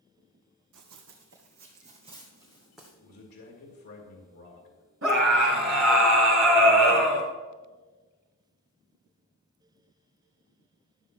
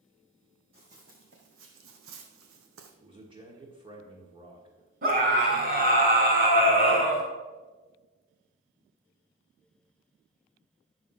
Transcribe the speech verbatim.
It was a jagged fragment of rock.